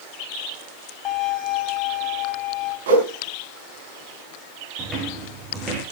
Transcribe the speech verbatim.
(no speech)